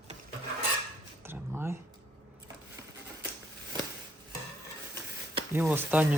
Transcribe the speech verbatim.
Тримай. І в останню